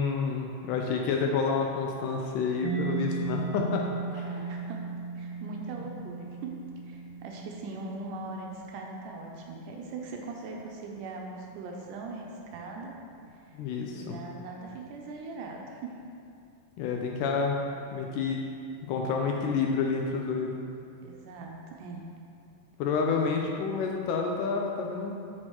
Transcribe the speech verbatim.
Hum, eu achei que ia rolar uma constância aí, pelo visto não. Muita loucura. Acho que sim, uma hora de escada tá ótimo. É isso que você consegue conciliar a musculação e a escada. Isso. Nada, nada fica exagerado. É, tem que, a, que encontrar um equilíbrio ali entre os dois. Exato, é. Provavelmente o resultado tá, tá